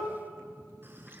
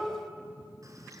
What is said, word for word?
(no speech)